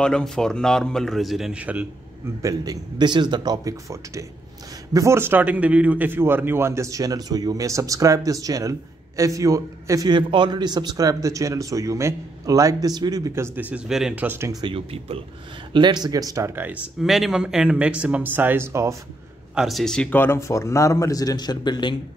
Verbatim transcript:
Column for normal residential building. This is the topic for today. Before starting the video, if you are new on this channel, so you may subscribe this channel. If you if you have already subscribed the channel, so you may like this video because this is very interesting for you people. Let's get started, guys. Minimum and maximum size of R C C column for normal residential building